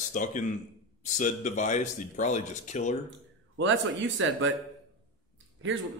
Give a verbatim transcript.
stuck in said device, they'd probably just kill her. Well, that's what you said, but here's what